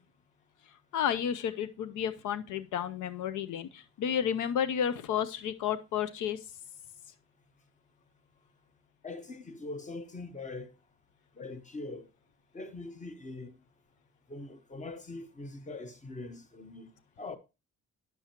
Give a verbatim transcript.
Ah, you should. It would be a fun trip down memory lane. Do you remember your first record purchase? I think it was something by by The Cure. Definitely a form- formative musical experience for me. How